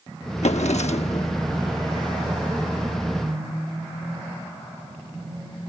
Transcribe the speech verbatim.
(no speech)